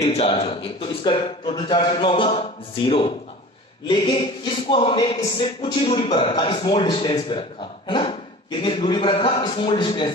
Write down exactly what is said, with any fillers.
Charge होंगे, तो इसका टोटल चार्ज कितना होगा, जीरो होगा। लेकिन इसको हमने इससे कुछ ही दूरी पर रखा, स्मॉल डिस्टेंस पे रखा है ना, कितनी दूरी पर रखा, स्मॉल डिस्टेंस